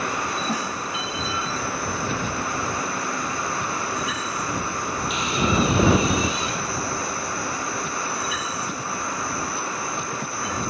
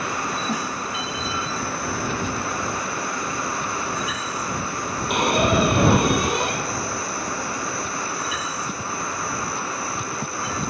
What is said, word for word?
(no speech)